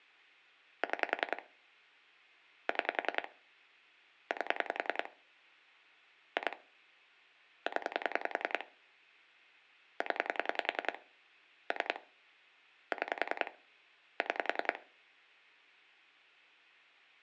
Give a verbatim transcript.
(no speech)